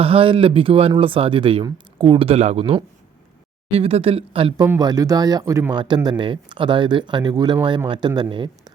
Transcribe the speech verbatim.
സഹായം ലഭിക്കുവാനുള്ള സാധ്യതയും കൂടുതലാകുന്നു. ജീവിതത്തിൽ അല്പം വലുതായ ഒരു മാറ്റം തന്നെ, അതായത് അനുകൂലമായ മാറ്റം തന്നെ